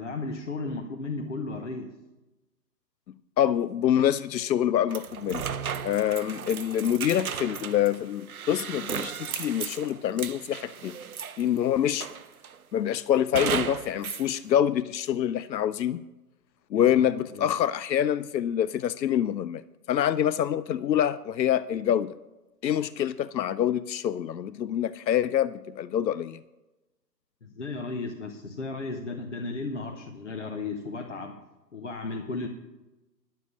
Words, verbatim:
بعمل الشغل المطلوب مني كله يا ريس. اه بمناسبة الشغل بقى المطلوب منك، مديرك في في القسم بيشتكي ان الشغل اللي بتعمله فيه حاجتين، في ان هو مش ما بيبقاش كواليفايد انف، يعني ما فيهوش جودة الشغل اللي احنا عاوزينه، وانك بتتأخر احيانا في في تسليم المهمات. فانا عندي مثلا النقطة الأولى وهي الجودة. ايه مشكلتك مع جودة الشغل؟ لما بيطلب منك حاجة بتبقى الجودة قليلة. ازاي يا ريس بس؟ ازاي يا ريس؟ ده ده انا ليل نهار شغال يا ريس، وبتعب وبعمل كل